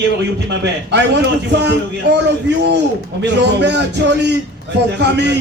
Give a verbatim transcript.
I want to thank all of you, Jean-Bert Joly, for coming.